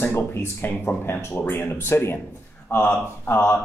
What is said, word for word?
single piece came from Pantelleria and obsidian. Uh, uh,